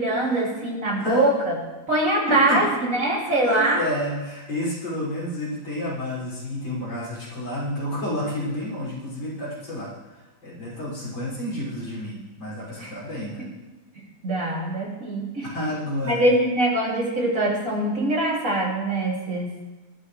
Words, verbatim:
virando assim na boca, põe a base, né? Sei lá. É, esse pelo menos ele tem a base assim, tem o braço articulado, então eu coloco ele bem longe. Inclusive ele tá tipo, sei lá, deve estar uns cinquenta centímetros de mim, mas dá pra escutar bem, né? Dá, dá sim. Agora... Mas esses negócios de escritório são muito engraçados, né? Esses...